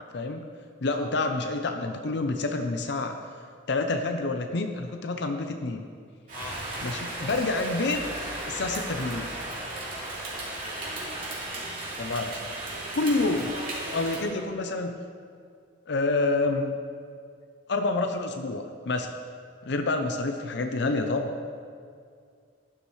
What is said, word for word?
فاهم؟ لا وتعب مش اي تعب، ده انت كل يوم بتسافر من الساعه تلاتة الفجر ولا اتنين، انا كنت بطلع من البيت اتنين ماشي، برجع البيت الساعه ستة بالليل والله كل يوم، او يكاد يكون مثلا اربع مرات في الاسبوع مثلا، غير بقى المصاريف والحاجات دي غاليه طبعا.